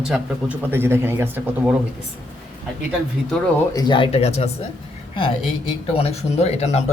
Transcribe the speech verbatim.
আচ্ছা আপনার কচু পাতা যে দেখেন এই গাছটা কত বড় হইতেছে, আর এটার ভিতরেও এই যে আরেকটা গাছ আছে, হ্যাঁ এই এইটা অনেক সুন্দর, এটার নামটা